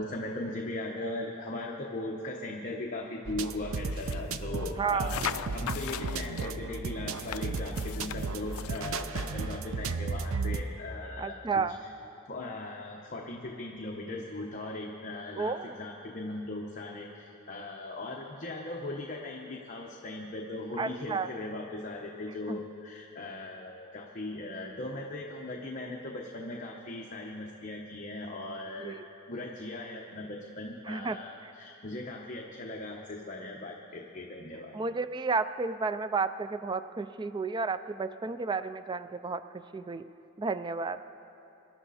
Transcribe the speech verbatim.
उस समय तो मुझे भी याद है हमारा तो बोर्ड्स का सेंटर भी काफ़ी दूर हुआ करता था, तो हाँ हम तो ये भी प्लान करते थे कि लास्ट वाले एग्जाम के दिन सब दोस्त पैदल वापस आएंगे वहाँ से। अच्छा। कुछ फोर्टीन फिफ्टीन किलोमीटर्स दूर था और एक ओ लास्ट एग्जाम के दिन हम लोग सारे अ, और मुझे याद है होली का टाइम भी था उस टाइम पे, तो होली अच्छा। खेलते हुए वापस आ रहे थे जो अ, काफ़ी अ, तो मैं तो ये कहूँगा कि मैंने तो बचपन में काफ़ी सारी मस्तियाँ की हैं और पूरा जिया है अपना बचपन। अ, मुझे काफ़ी अच्छा लगा आपसे इस बारे में बात करके, धन्यवाद। मुझे भी आपसे इस बारे में बात करके बहुत खुशी हुई और आपके बचपन के बारे में जान के बहुत खुशी हुई। धन्यवाद।